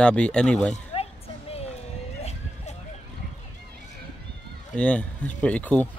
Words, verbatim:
Abby anyway. Yeah, that's pretty cool.